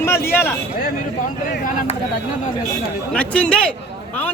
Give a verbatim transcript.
నచ్చింది